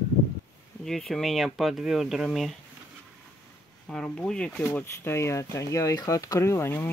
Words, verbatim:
Здесь у меня под ведрами арбузики вот стоят. Я их открыла, они у меня